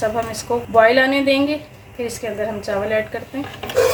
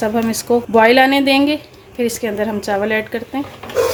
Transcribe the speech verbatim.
तब हम इसको बॉईल आने देंगे, फिर इसके अंदर हम चावल ऐड करते हैं।